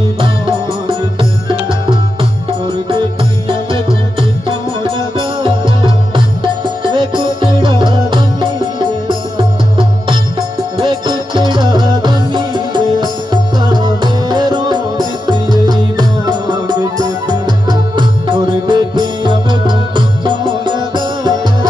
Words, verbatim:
(no speech)